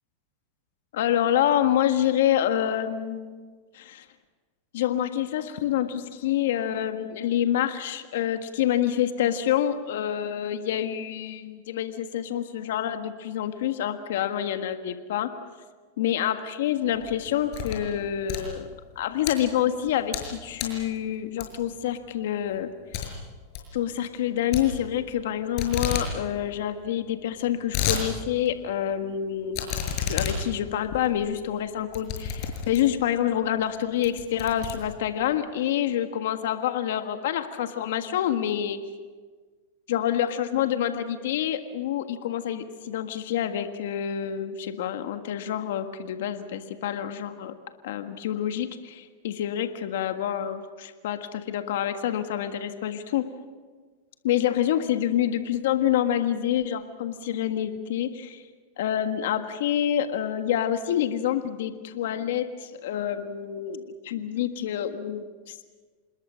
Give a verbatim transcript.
Alors là, moi, je dirais, euh, j'ai remarqué ça surtout dans tout ce qui est euh, les marches, euh, tout ce qui est manifestations. Euh, Il y a eu des manifestations de ce genre-là de plus en plus, alors qu'avant, il n'y en avait pas. Mais après, j'ai l'impression que... Après, ça dépend aussi avec qui tu... Genre ton cercle ton cercle d'amis. C'est vrai que par exemple, moi, euh, j'avais des personnes que je connaissais, euh, avec qui je parle pas, mais juste on reste en compte. Mais juste, par exemple, je regarde leur story, et cetera sur Instagram et je commence à voir leur, pas leur transformation, mais genre leur changement de mentalité où ils commencent à s'identifier avec, euh, je sais pas, un tel genre euh, que de base, ben, c'est pas leur genre euh, biologique. Et c'est vrai que bah, moi, je suis pas tout à fait d'accord avec ça, donc ça m'intéresse pas du tout. Mais j'ai l'impression que c'est devenu de plus en plus normalisé, genre comme si rien n'était. Euh, après, euh, il y a aussi l'exemple des toilettes euh, publiques euh, où